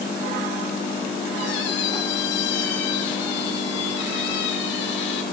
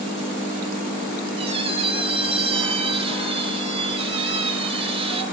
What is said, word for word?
(no speech)